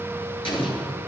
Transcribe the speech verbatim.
(no speech)